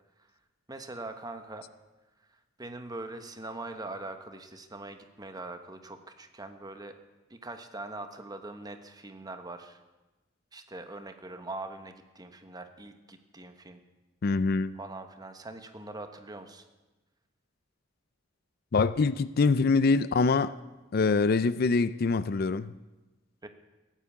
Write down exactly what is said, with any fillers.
Mesela kanka benim böyle sinemayla alakalı işte sinemaya gitmeyle alakalı çok küçükken böyle birkaç tane hatırladığım net filmler var. İşte örnek veriyorum abimle gittiğim filmler, ilk gittiğim film Hı hı. falan filan. Sen hiç bunları hatırlıyor musun? Bak ilk gittiğim filmi değil ama e, Recep İvedik'e gittiğimi hatırlıyorum.